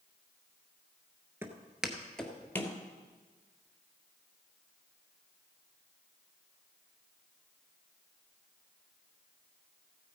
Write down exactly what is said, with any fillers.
(no speech)